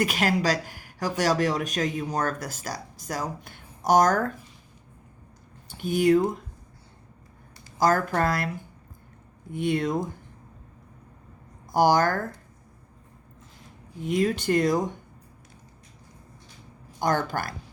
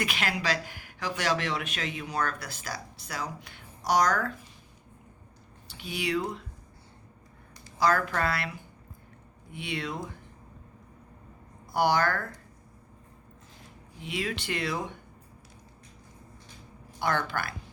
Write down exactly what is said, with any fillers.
again, but hopefully I'll be able to show you more of this step. So R, U, R prime, U, R, U two, R prime.